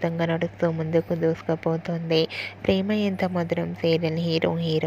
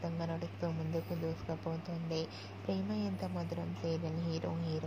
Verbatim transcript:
నడుస్తూ ముందుకు దూసుకుపోతుంది. ప్రేమ ఎంత మధురం సీరియల్ హీరో హీరో